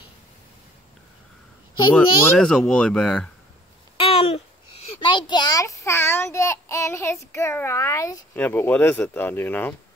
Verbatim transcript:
His what, name, what is a woolly bear? Um, my dad found it in his garage. Yeah, but what is it though? Do you know?